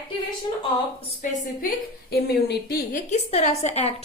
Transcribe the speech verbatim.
activation of specific immunity, ये किस तरह से एक्ट